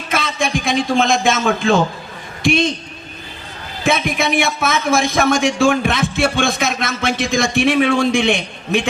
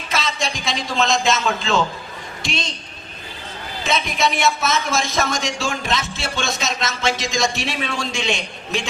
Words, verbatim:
का त्या ठिकाणी तुम्हाला द्या म्हटलो की त्या ठिकाणी या पाच वर्षामध्ये दोन राष्ट्रीय पुरस्कार ग्रामपंचायतीला तिने मिळवून दिले. मी